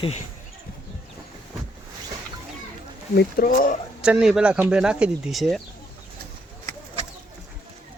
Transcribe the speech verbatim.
મિત્રો ચન્ની પેલા ખંભે નાખી દીધી છે.